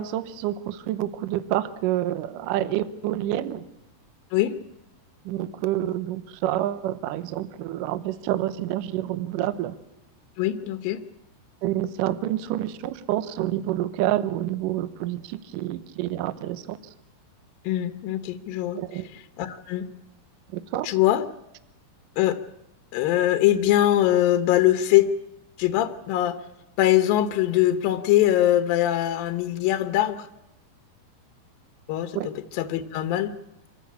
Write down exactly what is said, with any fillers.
exemple, ils ont construit beaucoup de parcs euh, à éoliennes. Oui. Donc, euh, donc ça, euh, par exemple, euh, investir dans les énergies renouvelables. Oui, ok. Et c'est un peu une solution, je pense, au niveau local ou au niveau euh, politique qui, qui est intéressante. Hmm, ok, je vois. Euh, Et toi? tu vois, euh, euh, eh bien, euh, bah, le fait, je sais pas, bah, par exemple, de planter euh, bah, un milliard d'arbres, ouais, ça, peut Ouais. être, ça peut être pas mal.